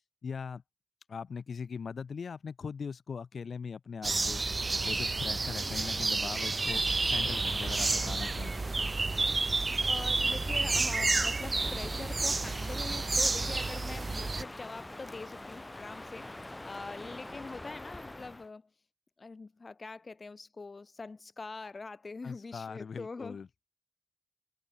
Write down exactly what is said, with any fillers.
या आपने किसी की मदद ली या आपने खुद ही उसको अकेले में ही अपने आप को वो जो प्रेशर है, कहीं न कहीं दबाव है उसको हैंडल कर लिया? अगर आप बताना चाहें। अ, तो देखिए हाँ, मतलब प्रेशर को हैंडल तो देखिए अगर मैं मुँहफट जवाब तो दे सकती हूँ आराम से। अ, लेकिन होता है ना मतलब अ, अ, क्या कहते हैं उसको संस्कार आते हैं बीच में संस्कार तो बिल्कुल।